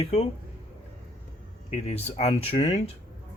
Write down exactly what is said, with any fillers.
It is untuned.